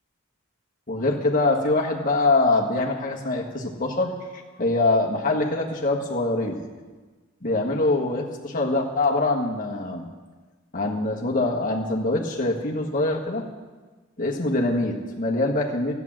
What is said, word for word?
وغير كده في واحد بقى بيعمل حاجه اسمها اف ستاشر. هي محل كده فيه شباب صغيرين بيعملوا اف ستاشر. ده عباره عن عن اسمه ده عن سندوتش فينو صغير كده، اسمه ديناميت، مليان بقى كميه